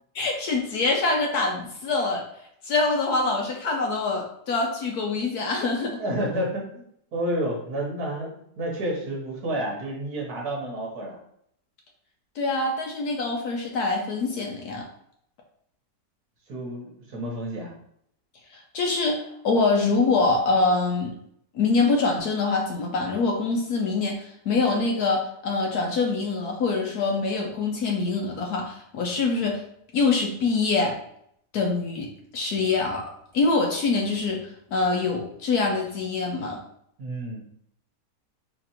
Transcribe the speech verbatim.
是直接上个档次了。之后的话，老师看到的我都要鞠躬一下。哦呦，那那那确实不错呀，就是你也拿到那 offer 了。对啊，但是那个 offer 是带来风险的呀。就什么风险啊？就是我如果嗯、明年不转正的话怎么办？如果公司明年没有那个呃转正名额，或者说没有工签名额的话，我是不是又是毕业等于失业啊？因为我去年就是呃有这样的经验嘛。嗯。